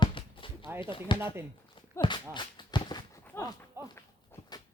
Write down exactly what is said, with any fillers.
Ah, ito, tingnan natin. Ah. Ah, oh.